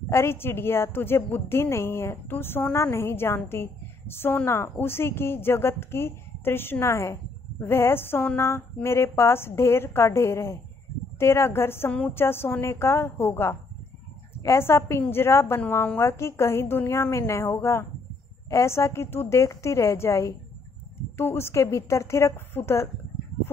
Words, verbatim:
अरे चिड़िया, तुझे बुद्धि नहीं है, तू सोना नहीं जानती। सोना उसी की जगत की तृष्णा है, वह सोना मेरे पास ढेर का ढेर है। तेरा घर समूचा सोने का होगा, ऐसा पिंजरा बनवाऊंगा कि कहीं दुनिया में न होगा, ऐसा कि तू देखती रह जाए। तू उसके भीतर थिरक फुतर